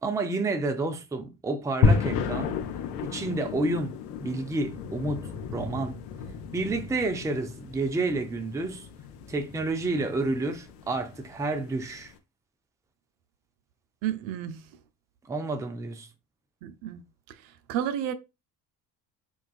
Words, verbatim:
Ama yine de dostum o parlak ekran içinde oyun, bilgi, umut, roman. Birlikte yaşarız geceyle gündüz, teknolojiyle örülür artık her düş. Mm-mm. Olmadı mı diyorsun? Mm-mm. Kalır yer